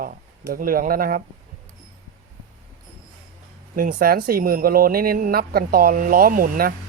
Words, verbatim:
เหลืองๆแล้วนะครับ หนึ่งแสนสี่หมื่น กว่าโลนี่นับกันตอนล้อหมุนนะ